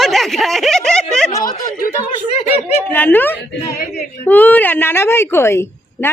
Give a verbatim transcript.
দেখায় নানু নানা ভাই কই?